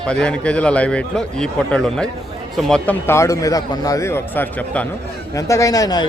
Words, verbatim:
పదిహేను కేజీల లైవ్ వెయిట్లో ఈ పొట్టళ్ళు ఉన్నాయి. సో మొత్తం తాడు మీద కొన్నది ఒకసారి చెప్తాను. ఎంతకైనా